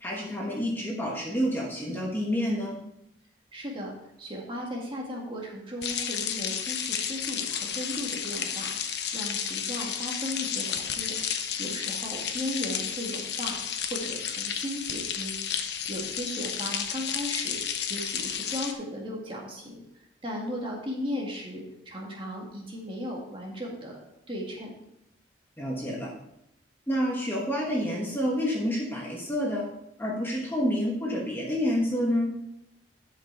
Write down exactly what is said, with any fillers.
还是它们一直保持六角形到地面呢？是的，雪花在下降过程中会因为空气湿度和温度的变化，让形状发生一些改变。有时候边缘会融化或者重新结晶。有些雪花刚开始也许是标准的六角形，但落到地面时，常常已经没有完整的对称。了解了。那雪花的颜色为什么是白色的，而不是透明或者别的颜色呢？